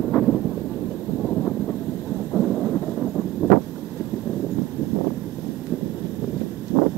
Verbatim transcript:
(no speech)